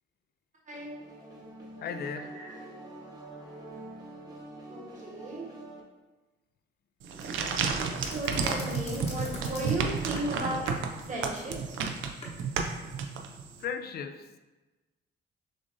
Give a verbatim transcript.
Hi. Hi there. Okay. So tell me, what what do you think about friendships? Friendships.